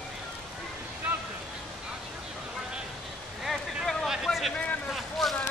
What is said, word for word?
Yeah, it's a good little play, man, to score that.